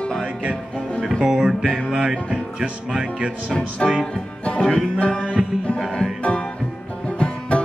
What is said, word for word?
I get home before daylight, just might get some sleep tonight.